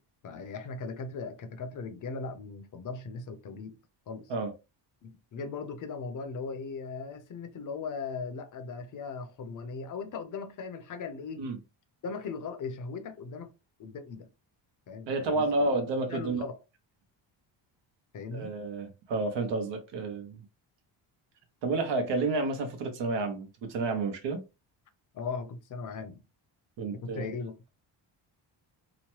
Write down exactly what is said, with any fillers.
فاحنا كدكاتره كدكاتره رجاله لا ما بنفضلش النساء والتوليد خالص. اه. غير برضو كده موضوع اللي هو ايه آه، سنة اللي هو لا ده فيها حرمانية، او انت قدامك فاهم الحاجة اللي ايه امم. قدامك الغلط، شهوتك قدامك قدام ايدك، فاهم هي طبعا اه فبالنسبة قدامك تعمل قدام. غلط، فاهمني. اه آه، فهمت قصدك آه. طب اقول لك، كلمني عن مثلا فتره ثانويه عامه. انت كنت ثانويه عامه مش كده؟ اه كنت ثانوي عام. كنت كنت ايه